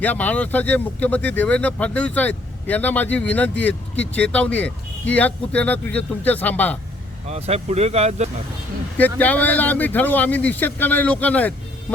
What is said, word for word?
या महाराष्ट्राचे मुख्यमंत्री देवेंद्र फडणवीस आहेत यांना माझी विनंती आहे की चेतावणी आहे की ह्या कुत्र्यांना तुझे तुमच्या सांभाळा साहेब. पुढे काय ते त्यावेळेला आम्ही ठरवू, आम्ही निषेध करणारे लोक नाहीत.